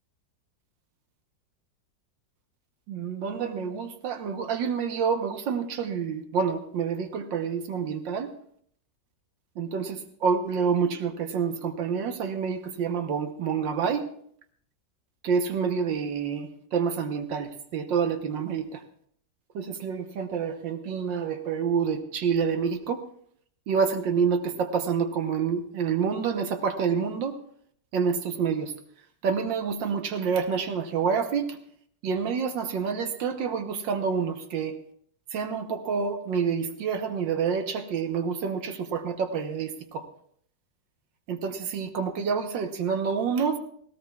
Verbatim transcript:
Mm, ¿Dónde me gusta? Me gu- hay un medio, me gusta mucho el, bueno, me dedico al periodismo ambiental, entonces hoy leo mucho lo que hacen mis compañeros. Hay un medio que se llama Mon- Mongabay, que es un medio de temas ambientales de toda Latinoamérica. Pues escribe gente de Argentina, de Perú, de Chile, de México, y vas entendiendo qué está pasando como en, en el mundo, en esa parte del mundo, en estos medios. También me gusta mucho leer National Geographic, y en medios nacionales creo que voy buscando unos que sean un poco ni de izquierda ni de derecha, que me guste mucho su formato periodístico. Entonces sí, como que ya voy seleccionando unos